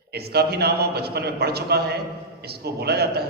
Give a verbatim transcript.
इसका भी नाम आप बचपन में पढ़ चुका है। इसको बोला जाता है